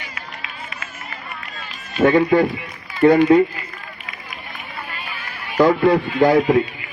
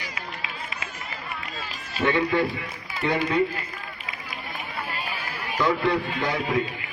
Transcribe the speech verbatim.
Second place Kiran B. Third place Gayatri.